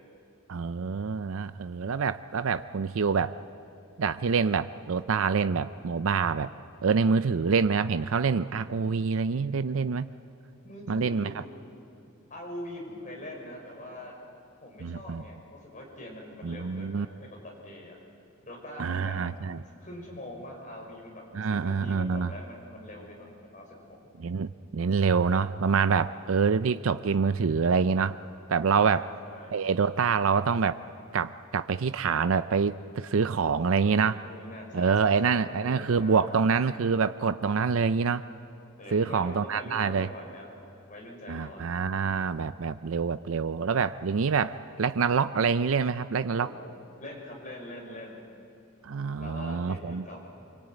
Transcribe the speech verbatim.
เออแล้วเออแล้วแบบแล้วแบบคุณคิวแบบจากที่เล่นแบบโดตาเล่นแบบโมบ้าแบบเออในมือถือเล่นไหมครับเห็นเขาเล่น อาร์ โอ วี อะไรอย่างงี้เล่นเล่นไหมมาเล่มือถือนไหมครับ อาร์ โอ วี ผมเคยเล่นนะแต่ว่าผมไม่อืมอืมชอบไงรู้สึกว่าเกมมันมันอืเร็วเกินไปมไอ้ .A อะ Dota อ่ามันแบบใช่ครึ่งชั่วโมงว่า อาร์ โอ วี มันแบบอ่าสิบนาทีอ่าอ่าอ่าก็จบแล้วมันมันเร็วไปสำหรับความรู้สึกผมเน้นเน้นเร็วเนาะประมาณแบบเออรีบๆจบเกมมือถืออะไรอย่างเงี้ยเนาะแบบเราแบบใช่ใช่ไอโดตาเราก็ต้องแบบกลับกลับไปที่ฐานแบบไปซื้อของอะไรอย่างเงี้ยเนาะนี่นะเออซื้อขอไอ้นั่นงไอ้นั่นคือบวกตรงนั้นคือแบบกดตรงนั้นเลยอย่างงี้เนาะซื้อเออมันก็ของตรงนั้นได้ฟิลวัยรุ่นเลย จังหวะนั้นวัยรุ่นใจอ่าอ่าร้อนแบบแบบเร็วแบบเร็วแล้วแบบอย่างนี้แบบแร็กนาร็อกอะไรอย่างนี้เล่นไหมครับแร็กนาร็อกเล่นครับเล่นเล่นเล่นอ๋อแล้วก็เกมผม ที่จบ